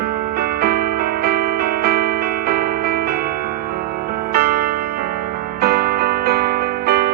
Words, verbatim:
(no speech)